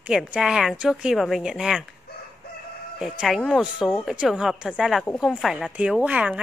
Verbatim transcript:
kiểm tra hàng trước khi mà mình nhận hàng, để tránh một số cái trường hợp thật ra là cũng không phải là thiếu hàng